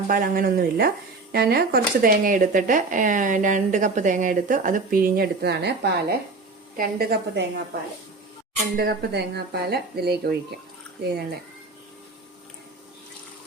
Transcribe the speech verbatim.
പാൽ അങ്ങനൊന്നുമില്ല. ഞാൻ കുറച്ച് തേങ്ങ എടുത്തിട്ട് രണ്ട് കപ്പ് തേങ്ങ എടുത്ത് അത് പിഴിഞ്ഞെടുത്തതാണ് പാല്. രണ്ട് കപ്പ് തേങ്ങാപ്പാല് രണ്ട് കപ്പ് തേങ്ങാപ്പാല് ഇതിലേക്ക് ഒഴിക്കാം. ചെയ്യുന്നുണ്ട്